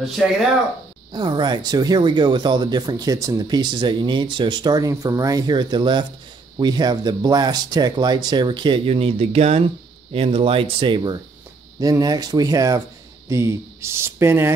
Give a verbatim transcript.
Let's check it out. Alright, so here we go with all the different kits and the pieces that you need. So starting from right here at the left, we have the Blastech lightsaber kit. You'll need the gun and the lightsaber. Then next we have the spin